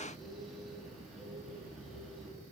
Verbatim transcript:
(no speech)